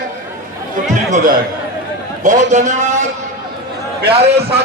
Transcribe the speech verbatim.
तो ठीक हो जाएगा। बहुत धन्यवाद प्यारे साथ।